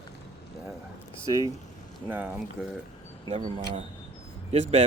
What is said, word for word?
Yeah. See? Nah, I'm good. Never mind. This bad.